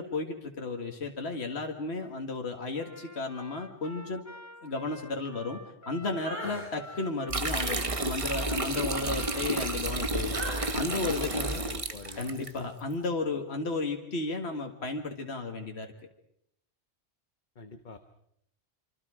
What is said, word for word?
போய்க்கிட்டு இருக்கிற ஒரு விஷயத்துல எல்லாருக்குமே அந்த ஒரு அயர்ச்சி காரணமா கொஞ்சம் கவன சிதறல் வரும். அந்த நேரத்துல டக்குன்னு மறுபடியும் அவங்க மந்திர மந்திரம் ஓதுறவர்கிட்டயே அந்த கவனம் போயிடும். அந்த ஒரு இதுக்காக கண்டிப்பா அந்த ஒரு அந்த ஒரு யுக்திய நம்ம பயன்படுத்தி தான் ஆக வேண்டியதா இருக்கு. கண்டிப்பா.